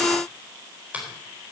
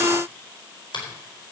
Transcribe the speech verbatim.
(no speech)